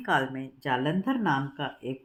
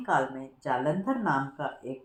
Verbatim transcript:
काल में जालंधर नाम का एक